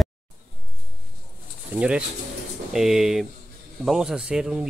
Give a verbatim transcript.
Señores, eh, vamos a hacer un